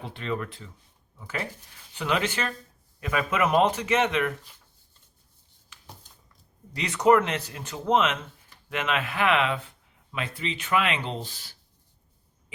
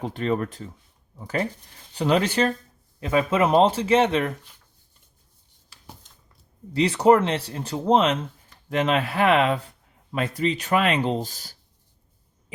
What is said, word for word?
equal three over two. Okay? So notice here, if I put them all together, these coordinates into one, then I have my three triangles